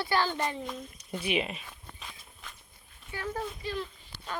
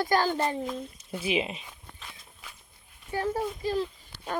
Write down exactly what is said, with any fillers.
Sen ben. Diyor. Sen bakayım.